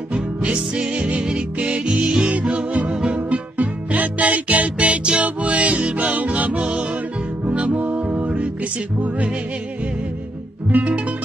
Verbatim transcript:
de ser querido, tratar que al pecho vuelva un amor, un amor que se fue.